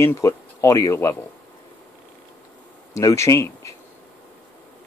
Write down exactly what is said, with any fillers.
Input audio level. No change.